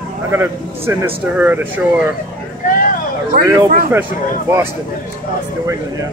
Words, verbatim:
I'm gonna send this to her to show her a real professional in Boston, New England, yeah.